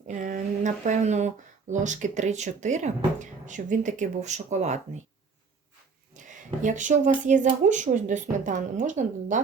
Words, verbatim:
напевно, ложки три-чотири, щоб він такий був шоколадний. Якщо у вас є загущувач до сметани, можна додати